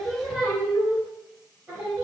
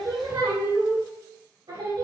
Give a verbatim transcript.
(no speech)